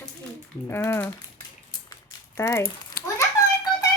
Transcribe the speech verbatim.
তাই